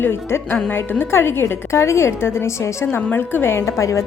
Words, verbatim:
ഇട്ട് നന്നായിട്ടൊന്ന് കഴുകിയെടുക്കുക. കഴുകിയെടുത്തതിന് ശേഷം നമ്മൾക്ക് വേണ്ട പരുവ